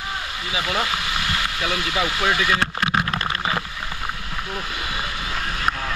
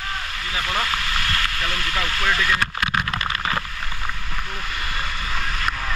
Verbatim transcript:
ଆପଣ ଚାଲନ୍ତୁ ଯିବା ଉପରେ ଟିକେ